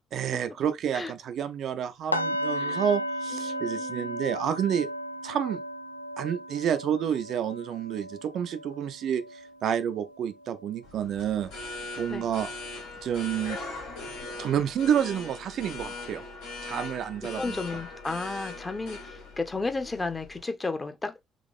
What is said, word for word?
예. 그렇게 약간 자기 합리화를 하면서 이제 지냈는데 아 근데 참 안 이제 저도 이제 어느 정도 이제 쪼끔씩 쪼끔씩 나이를 먹고 있다 보니까는 네. 뭔가 좀 점점 힘들어지는 건 사실인 것 같아요, 잠을 안 자다 어떤 점이 보니까. 아 잠이 그러니까 정해진 시간에 규칙적으로 딱